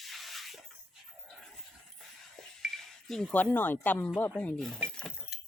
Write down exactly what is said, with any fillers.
ยิ่งขอนหน่อยตำบ่ไปให้ดิ